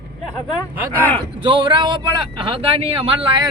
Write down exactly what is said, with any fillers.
જોવરાવો પણ હગાની અમાર લાયા